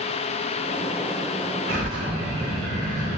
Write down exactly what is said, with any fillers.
(no speech)